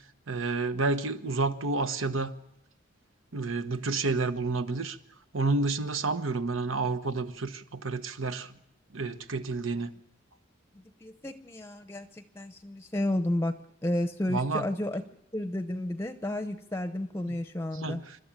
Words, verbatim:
Ee, belki Uzak Doğu Asya'da e, bu tür şeyler bulunabilir. Onun dışında sanmıyorum ben hani Avrupa'da bu tür aperatifler e, tüketildiğini. Gidip yesek mi ya? Gerçekten şimdi şey oldum bak. E, Söğüşçü Valla Aco açıktır dedim bir de. Daha yükseldim konuya şu anda.